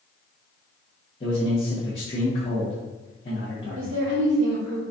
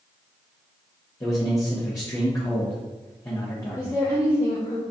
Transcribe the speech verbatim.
There was an instant of extreme cold and utter Was darkness. there anything appro